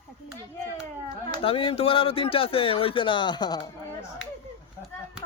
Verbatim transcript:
তামিম তোমার আরো তিনটা আছে হইছে না।